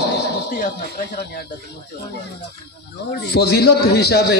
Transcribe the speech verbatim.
ফজিলত হিসাবে